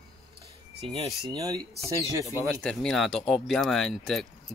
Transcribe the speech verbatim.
Signore e signori, dopo aver terminato ovviamente